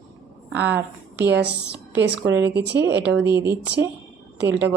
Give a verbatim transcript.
আর পেঁয়াজ পেস্ট করে রেখেছি, এটাও দিয়ে দিচ্ছি। তেলটা